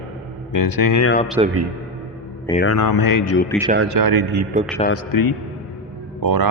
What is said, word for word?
कैसे हैं आप सभी। मेरा नाम है ज्योतिषाचार्य दीपक शास्त्री और